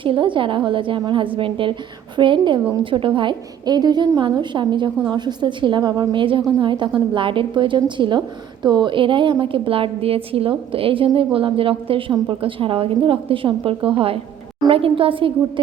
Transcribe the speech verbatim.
ছিল, যারা হলো যে আমার হাজব্যান্ডের ফ্রেন্ড এবং ছোট ভাই। এই দুজন মানুষ আমি যখন অসুস্থ ছিলাম, আমার মেয়ে যখন হয় তখন ব্লাডের প্রয়োজন ছিল, তো এরাই আমাকে ব্লাড দিয়েছিল। তো এই জন্যই বললাম যে রক্তের সম্পর্ক ছাড়াও কিন্তু রক্তের সম্পর্ক হয়। আমরা কিন্তু আজকে ঘুরতে